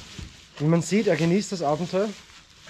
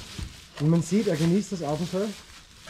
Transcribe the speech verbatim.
Wie man sieht, er genießt das Abenteuer.